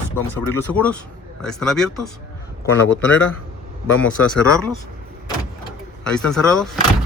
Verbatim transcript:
Vamos a abrir los seguros. Ahí están abiertos con la botonera. Vamos a cerrarlos. Ahí están cerrados.